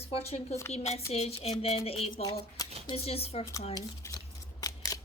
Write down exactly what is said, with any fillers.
fortune cookie message, and then the eight ball was just for fun.